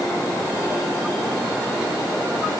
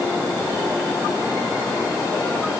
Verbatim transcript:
(no speech)